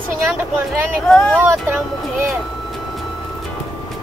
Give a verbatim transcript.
Soñando con René, con otra mujer.